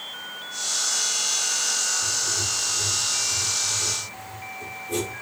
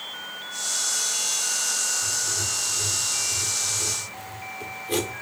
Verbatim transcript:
(no speech)